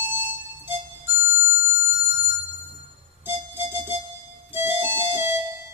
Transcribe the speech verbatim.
(no speech)